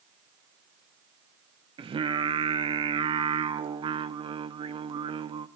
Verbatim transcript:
Hmm.